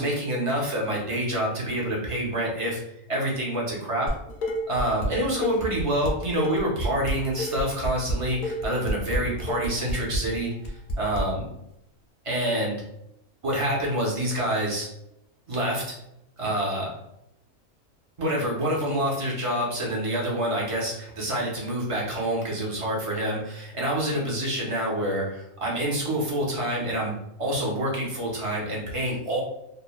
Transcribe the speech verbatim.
making enough at my day job to be able to pay rent if everything went to crap. Um, and it was going pretty well. You know, we were partying and stuff constantly. I live in a very party-centric city. Um, and what happened was these guys left. Uh, whatever, one of them lost their jobs, and then the other one, I guess, decided to move back home because it was hard for him. And I was in a position now where I'm in school full-time, and I'm also working full-time and paying all